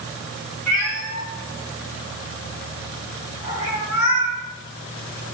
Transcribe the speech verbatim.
(no speech)